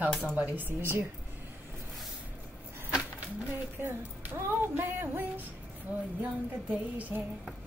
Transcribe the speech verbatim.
how somebody sees you. Make a old man wish for younger days, yeah.